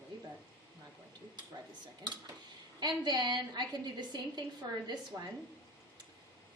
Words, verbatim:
but I'm not going to right this second. And then I can do the same thing for this one.